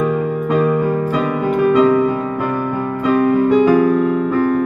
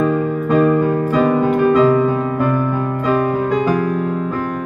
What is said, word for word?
(no speech)